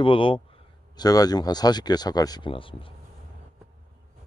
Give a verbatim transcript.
입어도 제가 지금 한 사십 개 착가를 시켜놨습니다.